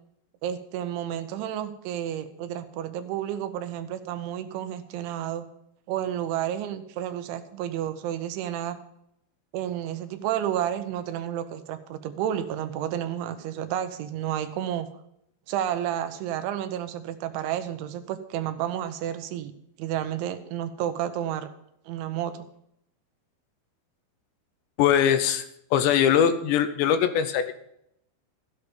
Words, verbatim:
este, momentos en los que el transporte público, por ejemplo, está muy congestionado o en lugares, en, por ejemplo, sabes que pues yo soy de Ciénaga, en ese tipo de lugares no tenemos lo que es transporte público, tampoco tenemos acceso a taxis, no hay como, o sea, la ciudad realmente no se presta para eso, entonces pues, ¿qué más vamos a hacer si literalmente nos toca tomar una moto? Pues, o sea, yo lo, yo, yo lo que pensaría